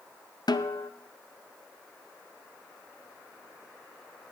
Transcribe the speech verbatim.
(no speech)